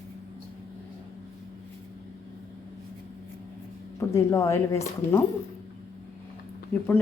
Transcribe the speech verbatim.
ఇప్పుడు దీనిలో ఆయిల్ వేసుకుందాం. ఇప్పుడు